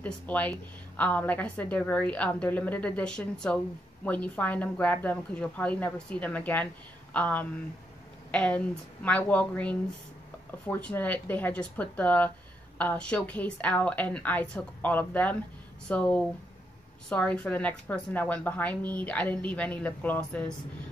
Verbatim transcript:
display. Um, like I said, they're very um, they're limited edition, so when you find them, grab them because you'll probably never see them again. Um, and my Walgreens, fortunate, they had just put the uh, showcase out, and I took all of them. So sorry for the next person that went behind me. I didn't leave any lip glosses.